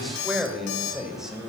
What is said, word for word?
squarely in the face.